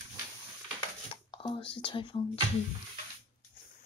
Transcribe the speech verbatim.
哦，是吹风机。